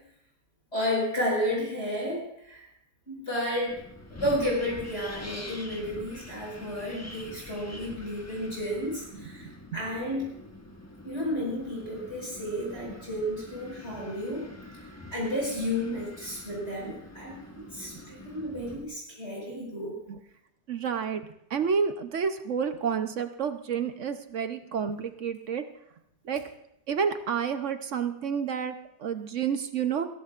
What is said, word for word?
और कलर्ड है, but okay, but yeah, like in Middle East, I've heard they strongly believe in jinns, and you know, many people they say that jinns don't harm you unless you mess with them, and it's freaking very scary though. Right. I mean, this whole concept of jinn is very complicated. Like, even I heard something that uh, jinns, you know,